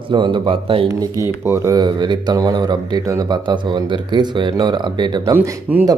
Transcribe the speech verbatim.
இதில் வந்து பார்த்தா இன்றைக்கி இப்போ ஒரு வெளித்தனமான ஒரு அப்டேட் வந்து பார்த்தா ஸோ வந்திருக்கு. ஸோ என்ன ஒரு அப்டேட் அப்படின்னா இந்த